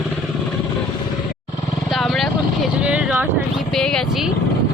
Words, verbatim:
তো আমরা এখন খেজুরের রস আর কি পেয়ে গেছি।